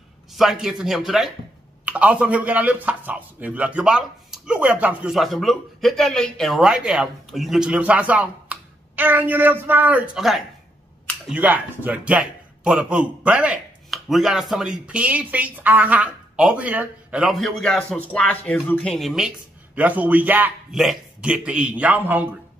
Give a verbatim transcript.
Sun kissing him today. Also, here we got our lips hot sauce. If you like your bottle, look way up top, screen swatch in blue. Hit that link, and right there, you can get your lips hot sauce and your lips merged. Okay, you guys, today for the food, baby, we got some of these pig feet, uh-huh, over here. And over here, we got some squash and zucchini mix. That's what we got. Let's get to eating. Y'all, I'm hungry.